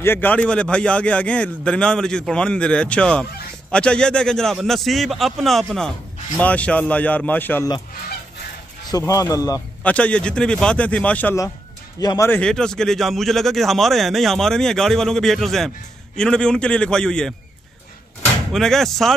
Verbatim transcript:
ये गाड़ी वाले भाई आगे आगे दरमियान वाली चीज पढ़वाने नहीं दे रहे। अच्छा अच्छा ये देखें जनाब, नसीब अपना अपना, माशाल्लाह यार माशाल्लाह, सुभान अल्लाह। अच्छा ये जितनी भी बातें थी माशाल्लाह, ये हमारे हेटर्स के लिए, जहाँ मुझे लगा कि हमारे हैं, नहीं हमारे नहीं है, गाड़ी वालों के भी हेटर्स हैं, इन्होंने भी उनके लिए लिखवाई हुई है। उन्होंने कहा